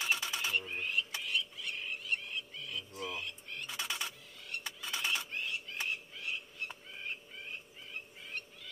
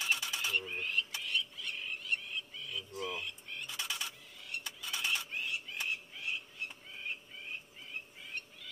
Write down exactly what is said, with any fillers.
as well.